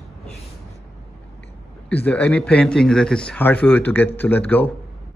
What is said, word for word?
Is there any painting that it's hard for you to get to let go?